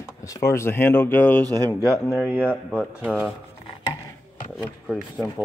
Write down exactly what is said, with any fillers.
As far as the handle goes, I haven't gotten there yet, but uh, it looks pretty simple.